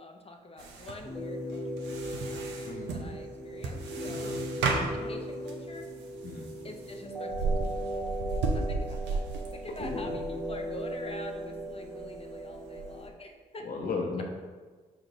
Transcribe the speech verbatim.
Um, talk about one weird culture that I experienced. So, in Haitian culture, it's disrespectful. Now think about that. Think about how many people are going around whistling willy-nilly all day long. Well, look,